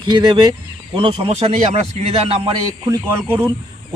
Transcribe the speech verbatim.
দেখিয়ে দেবে, কোনো সমস্যা নেই। আমরা স্ক্রিনে দেওয়ার নাম্বারে এক্ষুনি কল করুন।